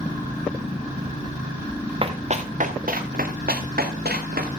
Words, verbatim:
(no speech)